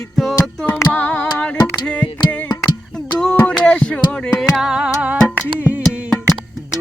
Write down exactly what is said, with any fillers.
তো তোমার থেকে দূরে সরে আছি।